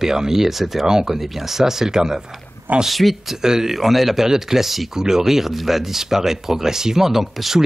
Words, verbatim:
permis, et cetera. On connaît bien ça, c'est le carnaval. Ensuite, euh, on a la période classique où le rire va disparaître progressivement. Donc, sous